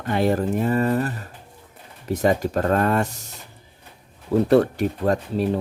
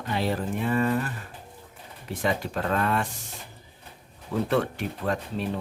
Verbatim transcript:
airnya bisa diperas untuk dibuat minum.